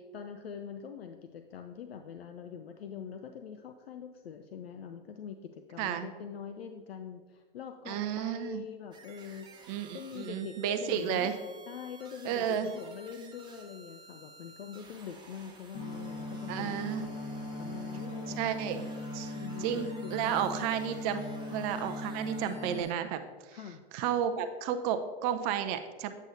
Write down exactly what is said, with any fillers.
ตอนกลางคืนมันก็เหมือนกิจกรรมที่แบบเวลาเราอยู่มัธยมเราก็จะมีเข้าค่ายลูกเสือใช่ไหมเรามันก็จะมีกิจกรรมค่ะเล็กๆน้อยๆเล่นกันลอกกอ่องไฟาแบบเอออืมอืก็มมีอืมเด็กๆเบก็จะสิกเลยใช่ก็จะเอมีเด็กอประถมมาเล่นด้วยอะไรอย่างเงี้ยค่ะแบบมันก็ไม่ต้องดึกมากเพราะว่าเออมันก็จะอ่สนุกาประมาณนี้เนาะใช่อืจริงเวลาออกค่ายนี่จำเวลาออกค่ายนี่จำเป็นเลยนะแบบค่ะเข้าแบบเข้ากบกองไฟเนี่ยจะ